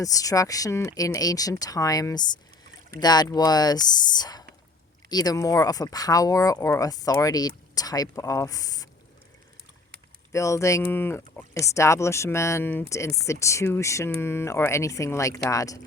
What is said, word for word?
construction in ancient times that was either more of a power or authority type of building, establishment, institution, or anything like that.